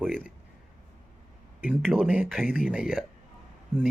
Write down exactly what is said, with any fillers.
పోయేది. ఇంట్లోనే ఖైదీనయ్యా.